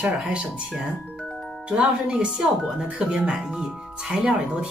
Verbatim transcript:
事儿还省钱，主要是那个效果呢特别满意，材料也都挺